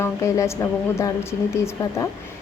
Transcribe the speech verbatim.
লঙ্কা, এলাচ, লবঙ্গ, দারুচিনি, তেজপাতা